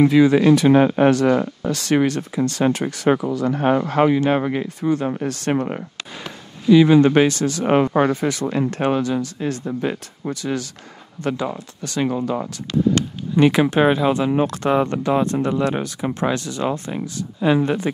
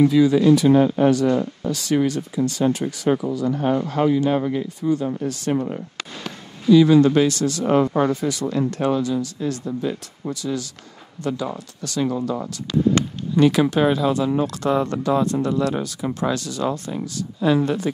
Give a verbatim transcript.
view the internet as a, a series of concentric circles, and how, how you navigate through them is similar. Even the basis of artificial intelligence is the bit, which is the dot, the single dot. And he compared how the nuqta, the dot, and the letters comprises all things, and that the